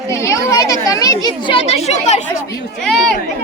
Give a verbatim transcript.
એવું હોય તો તમે જીતશો તો શું કરશો?